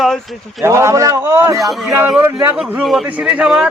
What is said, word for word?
ঘুরবো